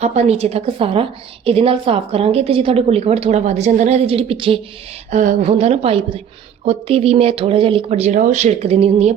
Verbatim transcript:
ਆਪਾਂ ਨੀਚੇ ਤੱਕ ਸਾਰਾ ਇਹਦੇ ਨਾਲ ਸਾਫ਼ ਕਰਾਂਗੇ। ਤੇ ਜੇ ਤੁਹਾਡੇ ਕੋਲ ਲਿਕਵਿਡ ਥੋੜਾ ਵੱਧ ਜਾਂਦਾ ਨਾ, ਇਹਦੇ ਜਿਹੜੀ ਪਿੱਛੇ ਹੁੰਦਾ ਨਾ ਪਾਈਪ ਦੇ, ਉੱਤੇ ਵੀ ਮੈਂ ਥੋੜਾ ਜਿਹਾ ਲਿਕਵਿਡ ਜਿਹੜਾ ਉਹ ਛਿੜਕ ਦਿੰਦੀ ਹੁੰਦੀ ਹਾਂ